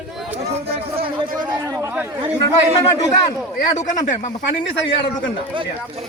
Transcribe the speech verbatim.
ঢুকান ঢুকান না পানির নিচে ঢুকান না।